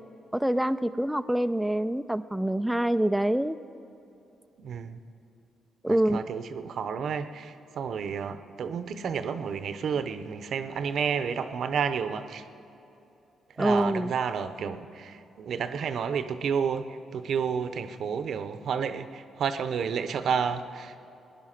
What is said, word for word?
Có thời gian thì cứ học lên đến tầm khoảng nửa hai gì đấy. Ừ. Ừ. Nói thế chứ cũng khó lắm ấy. Xong rồi uh, tớ cũng thích sang Nhật lắm bởi vì ngày xưa thì mình xem anime với đọc manga nhiều mà. Thế là đâm Ừ. ra là kiểu người ta cứ hay nói về Tokyo, Tokyo thành phố kiểu hoa lệ, hoa cho người lệ cho ta.